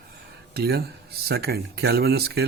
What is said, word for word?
Clear? Second, Kelvin scale.